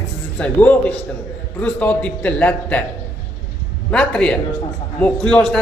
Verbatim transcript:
Sizitsa yo'q eshitdim. Просто oddiy bitta latta. Matriya. Bu quyoshdan